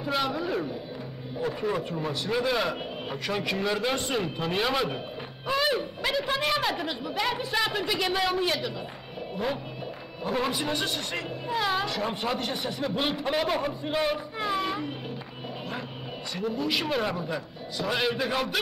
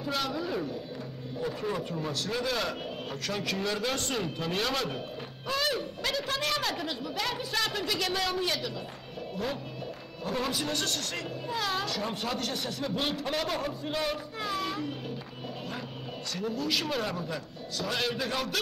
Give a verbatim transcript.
Oturabilir mi? Otur oturmasına da akşam kimlerdensin tanıyamadık. Oy, beni tanıyamadınız mı? Ben bir saat önce yemeğimi yediniz. Ulan, ama hamsi nasıl sesi? Ha. Şu an sadece sesimi bunu tanıma hamsiler. Ha. Ulan, senin ne işin var ha burada? Sana evde kaldım.